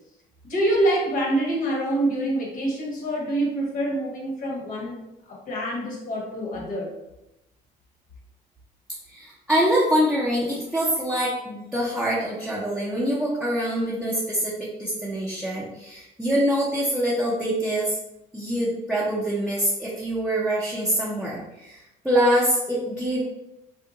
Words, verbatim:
Do you like wandering around during vacations, or do you prefer moving from one uh, planned spot to other? I love wandering. It feels like the heart of traveling. When you walk around with no specific destination, you notice little details you'd probably miss if you were rushing somewhere. Plus, it gives